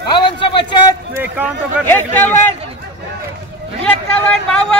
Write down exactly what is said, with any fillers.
बावनशे पचास एकावन्न एकावन्न बावन